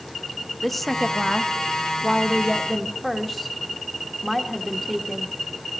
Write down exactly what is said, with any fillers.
This second laugh, wilder yet than the first, might have been taken